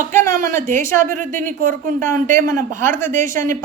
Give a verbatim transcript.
పక్కన మన దేశాభివృద్ధిని కోరుకుంటా ఉంటే మన భారతదేశాన్ని